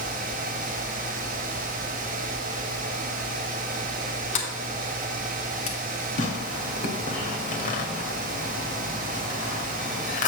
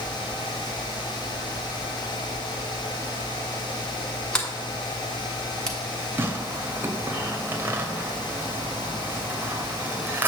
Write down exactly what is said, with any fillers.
(no speech)